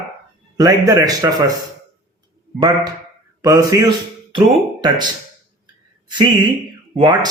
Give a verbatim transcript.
like the rest of us, but perceives through touch. See what